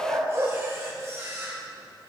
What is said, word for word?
(no speech)